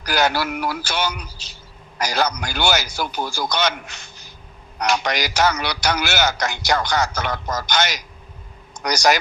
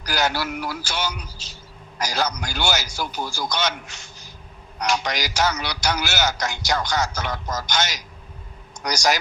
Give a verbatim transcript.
เพื่อนุนหนุนช่องให้ร่ำให้รวยสุผู้สุขคนไปทั้งรถทั้งเรือให้เจ้าข้าตลอดปลอดภัยโดยใส่